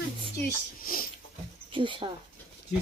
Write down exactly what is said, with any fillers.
Juice. Juice.